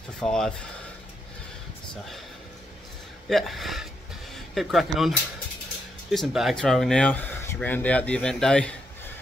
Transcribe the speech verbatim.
for five. So yeah, keep cracking on. Do some bag throwing now to round out the event day.